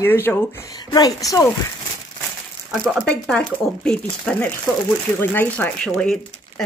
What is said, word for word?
usual. Right, so I've got a big bag of baby spinach, thought it looked really nice actually.